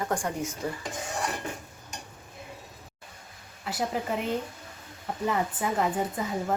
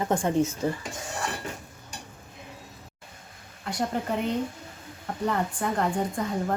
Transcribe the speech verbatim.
कसा दिसतो. अशा प्रकारे आपला आजचा गाजरचा हलवा